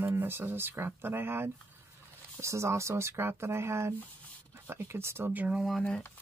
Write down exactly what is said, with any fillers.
then this is a scrap that I had. This is also a scrap that I had. I thought you could still journal on it.